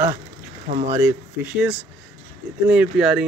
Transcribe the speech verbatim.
हमारे फिशेस इतनी प्यारी